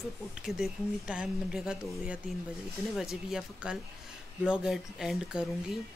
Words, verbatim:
फिर उठ के देखूँगी टाइम मिलेगा दो या तीन बजे, इतने बजे भी, या फिर कल ब्लॉग एंड करूँगी।